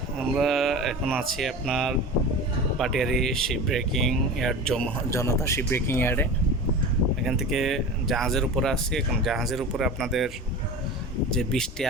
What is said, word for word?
আমরা এখন আছি আপনার পাটিয়ারি শিপ ব্রেকিং ইয়ার্ড, জনতা শিপ ব্রেকিং ইয়ার্ডে। এখান থেকে জাহাজের উপরে আসছি। এখন জাহাজের উপরে আপনাদের যে বৃষ্টি